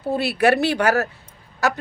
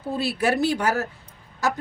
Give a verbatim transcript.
पूरी गर्मी भर